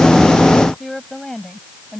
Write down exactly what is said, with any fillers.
clear of the landing, and